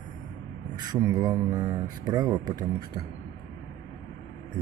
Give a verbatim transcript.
Шум, главное, справа, потому что